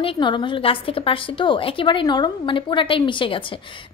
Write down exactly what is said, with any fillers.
অনেক নরম, আসলে গাছ থেকে পারছি তো একেবারেই নরম, মানে পুরাটাই মিশে গেছে।